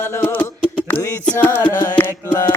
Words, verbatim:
তুই ছাড়া একলা